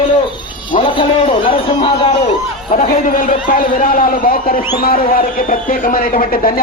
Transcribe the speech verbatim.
ములకలూరు నరసింహ గారు పదహైదు వేల రూపాయల విరాళాలు బహుకరిస్తున్నారు. వారికి ప్రత్యేకమైనటువంటి ధన్యవాదాలు.